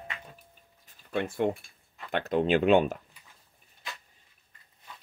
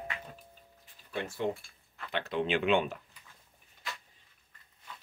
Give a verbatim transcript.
W końcu tak to u mnie wygląda.